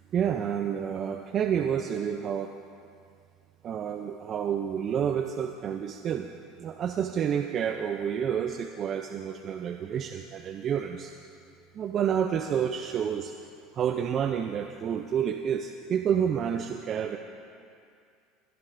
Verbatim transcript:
Yeah, and uh, caregivers reveal how uh, how love itself can be skilled. Uh, sustaining care over years requires emotional regulation and endurance. Uh, burnout research shows how demanding that role truly is. People who manage to care